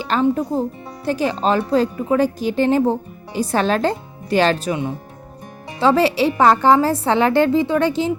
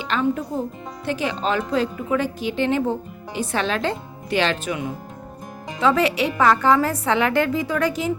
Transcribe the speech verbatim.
আমটুকু থেকে অল্প একটু করে কেটে নেব এই স্যালাডে দেওয়ার জন্য। তবে এই পাকা আমের স্যালাডের ভিতরে কিন্তু